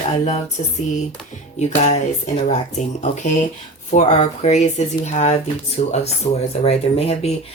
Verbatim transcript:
I love to see you guys interacting, okay? For our Aquariuses, you have the Two of Swords, all right? There may have been